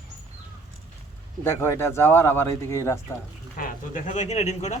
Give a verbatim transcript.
দেখো এটা যাওয়ার আবার এইদিকে এই রাস্তা। হ্যাঁ তো দেখা যায় কি রিডিং করা